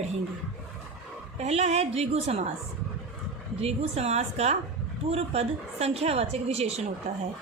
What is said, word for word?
पढ़ेंगे। पहला है द्विगु समास। द्विगु समास का पूर्व पद संख्यावाचक विशेषण होता है।